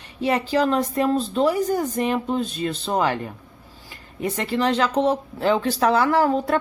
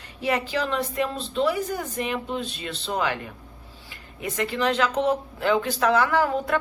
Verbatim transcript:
E aqui, ó, nós temos dois exemplos disso, olha. Esse aqui nós já colocamos, é o que está lá na outra